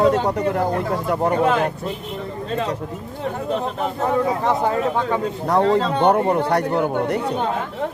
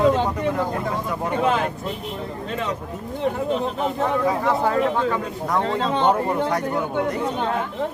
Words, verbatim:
কত করে ওই পাশটা বড় বড় না ওই বড় বড় সাইজ বড় বড় দেখছেন